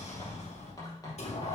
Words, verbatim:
(no speech)